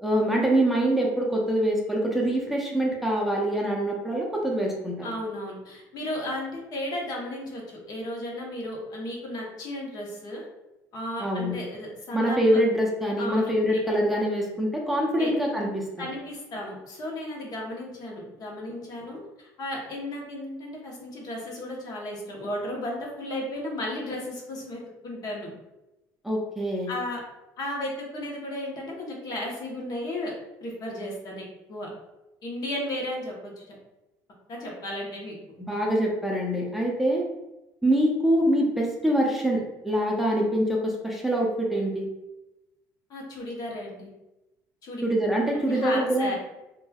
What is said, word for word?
ఆహ్, అంటే మీ మైండ్ ఎప్పుడు కొత్తది వేసుకోవాలి, కొంచెం రిఫ్రెష్‌మెంట్ కావాలి అని అన్నప్పుడల్లా కొత్తది వేసుకుంటారు. అవునవును. మీరు అంటే తేడా గమనించొచ్చు. ఏ రోజైనా మీరు మీకు నచ్చిన డ్రెస్ ఆహ్, అవును. అంటే ర మన సరదాగా ఫేవరెట్ డ్రెస్ గాని, మన అవును. ఫేవరెట్ కలర్ గాని వేసుకుంటే మే కాన్ఫిడెంట్‌గా కనిపిస్తాం. కనిపిస్తాము. సో, నేనది గమనించాను. గమనించాను. ఆహ్, ఎన్ నాకేంటంటే ఫస్ట్ నుంచి డ్రెసెస్ గూడా చాలా ఇష్టం. వార్డ్‌రోబ్ అంతా ఫుల్ అయిపోయినా మళ్ళీ డ్రెసెస్ కోసం వెతుక్కుంటాను. ఓకే. ఆ! ఆ వెతుక్కునేది కూడా ఏంటంటే కొంచెం క్లాసీగున్నయే ప్రిఫర్ జేస్తానెక్కువ. ఇండియన్ వేరే అని చెప్పొచ్చు. చె పక్కా చెప్పాలంటే మీకు. బాగా చెప్పారండి. అయితే మీకు మీ బెస్ట్ వెర్షన్ లాగా అనిపించే ఒక స్పెషల్ ఔట్‌ఫిట్ ఏంటి? ఆ! చుడిదారే అండి. చుడి చుడిదార్. అంటే అంటే చుడిదార్‌లో హాఫ్ కూడా సారీ.